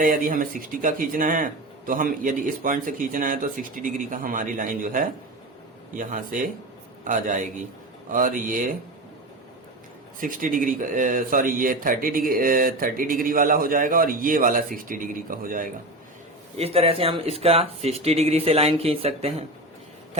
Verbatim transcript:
यदि हमें साठ का खींचना है तो हम यदि इस पॉइंट से खींचना है तो साठ डिग्री का हमारी लाइन जो है यहाँ से आ जाएगी और ये साठ डिग्री का सॉरी ये तीस डिग्री तीस डिग्री वाला हो जाएगा और ये वाला साठ डिग्री का हो जाएगा। इस तरह से हम इसका साठ डिग्री से लाइन खींच सकते हैं।